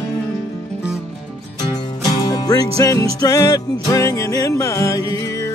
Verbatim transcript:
Briggs and Stratton's ringing in my ear.